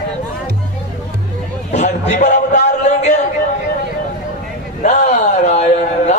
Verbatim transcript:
धरती पर अवतार लेंगे। नारायण।